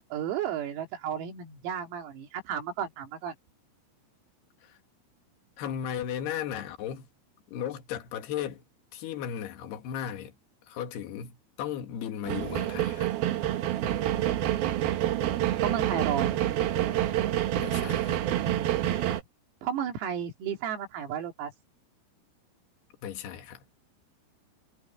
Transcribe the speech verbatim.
เออเดี๋ยวเราจะเอาอะไรให้มันยากมากกว่านี้อ่ะถามมาก่อนถามมาก่อนทำไมในหน้าหนาวนกจากประเทศที่มันหนาวมากๆเนี่ยเขาถึงต้องบินมาอยู่เมืองไทยครับเพราะเมืองไทยร้อนไม่ใช่เพราะเมืองไทยลิซ่ามาถ่ายไวท์โลตัสไม่ใช่ครับ